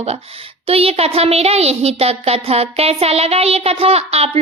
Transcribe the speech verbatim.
होगा। तो ये कथा मेरा यहीं तक का था। कैसा लगा ये कथा आप